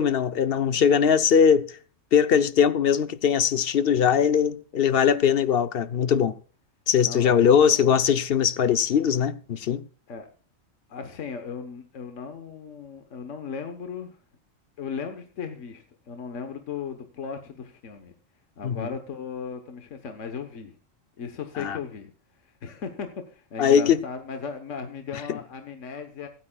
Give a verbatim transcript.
não, não chega nem a ser perca de tempo, mesmo que tenha assistido já, ele, ele vale a pena igual, cara. Muito bom. Não sei se tu já olhou, se gosta de filmes parecidos, né? Enfim. É, assim, eu, eu, não, eu não lembro, eu lembro de ter visto, eu não lembro do, do plot do filme. Agora eu tô, tô me esquecendo, mas eu vi. Isso eu sei ah. que eu vi. É aí que... Mas, mas me deu uma amnésia